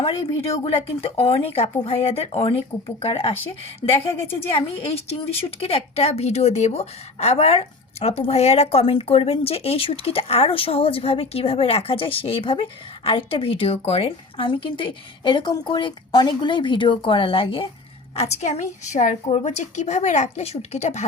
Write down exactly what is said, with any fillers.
আমার এই ভিডিওগুলো কিন্তু অনেক আপু ভাইয়াদের অনেক উপকার আসে। দেখা গেছে যে আমি এই চিংড়ি শুটকির একটা ভিডিও দেব, আবার আপু ভাইয়ারা কমেন্ট করবেন যে এই শুটকিটা আরও সহজভাবে কিভাবে রাখা যায় সেইভাবে আরেকটা ভিডিও করেন। আমি কিন্তু এরকম করে অনেকগুলোই ভিডিও করা লাগে। আজকে আমি শেয়ার করব যে কিভাবে রাখলে শুটকিটা